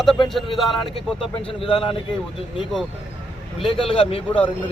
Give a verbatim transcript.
పాత పెన్షన్ విధానానికి కొత్త పెన్షన్ విధానానికి మీకు విలేకరులుగా మీకు కూడా రెండు